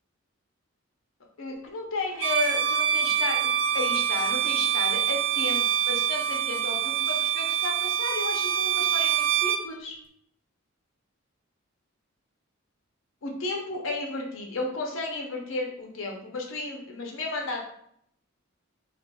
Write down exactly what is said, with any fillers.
Eh, que não tenha, tu não tens de estar, aí está, não tens de estar atento, bastante atento ao filme para perceber o que se está a passar. Eu acho aquilo uma história muito simples. O tempo é invertido, ele consegue inverter o tempo, mas, tu, mas mesmo andar